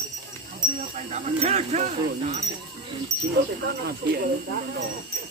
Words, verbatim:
खेळ खेळ